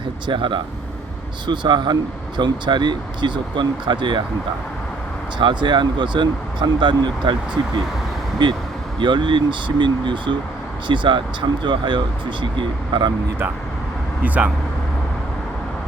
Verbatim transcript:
해체하라. 수사한 경찰이 기소권 가져야 한다. 자세한 것은 판단유탈티비 및 열린시민뉴스 기사 참조하여 주시기 바랍니다. 이상.